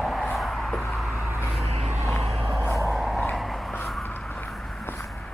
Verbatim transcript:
(no speech)